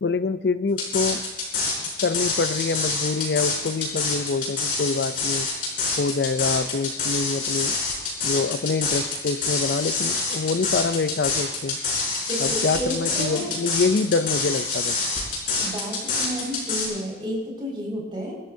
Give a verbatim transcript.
वो लेकिन फिर भी उसको करनी पड़ रही है, मजबूरी है, उसको भी सब यही बोलते हैं कि कोई बात नहीं, हो जाएगा, तो इसमें ही अपनी जो अपने इंटरेस्ट को इसमें बना, लेकिन हो नहीं पा रहा मेरे ख्याल से उससे। अब क्या करना चाहिए, यही डर मुझे लगता है। बात तो मैम सही है, एक तो यही होता है